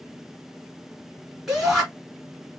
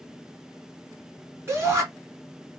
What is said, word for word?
(no speech)